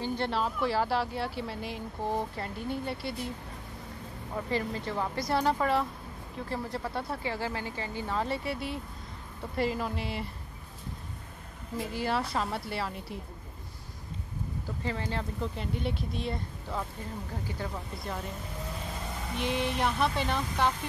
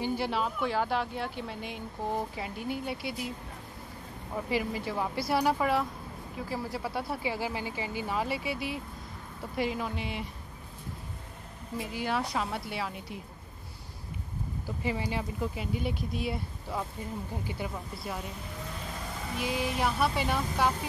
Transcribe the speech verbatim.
इन जनाब को याद आ गया कि मैंने इनको कैंडी नहीं लेके दी और फिर मुझे वापस जाना पड़ा, क्योंकि मुझे पता था कि अगर मैंने कैंडी ना लेके दी तो फिर इन्होंने मेरी ना शामत ले आनी थी। तो फिर मैंने अब इनको कैंडी लेके दी है। तो अब फिर हम घर की तरफ वापस जा रहे हैं। ये यहाँ पे ना काफ़ी